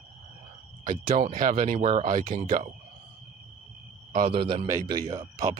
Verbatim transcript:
I don't have anywhere I can go other than maybe a pub